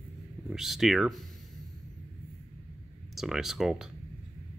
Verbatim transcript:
There's Steer. It's a nice sculpt.